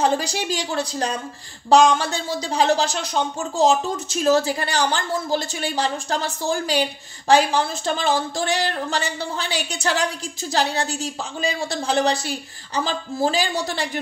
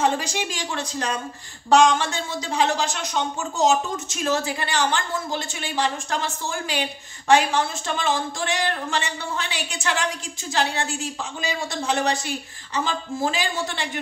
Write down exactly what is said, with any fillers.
ভালোবেসেই বিয়ে করেছিলাম, বা আমাদের মধ্যে ভালোবাসার সম্পর্ক অটুট ছিল, যেখানে আমার মন বলেছিল এই মানুষটা আমার সোলমেট, বা এই মানুষটা আমার অন্তরের মানে একদম হয় না, একে ছাড়া আমি কিচ্ছু জানি না দিদি, পাগলের মতন ভালোবাসি, আমার মনের মতন একজন